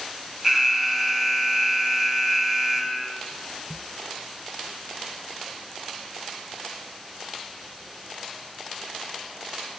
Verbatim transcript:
(no speech)